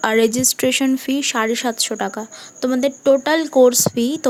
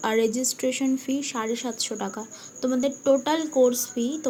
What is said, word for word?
আর registration fee সাড়ে সাতশো টাকা। তোমাদের টোটাল কোর্স ফি